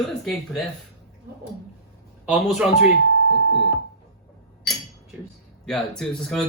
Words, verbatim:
Game pref. Oh. Almost round three. Oh. Cheers. Yeah, it's, it's just gonna